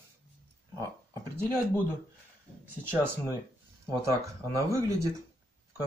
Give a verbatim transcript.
определять буду. Сейчас мы вот так она выглядит.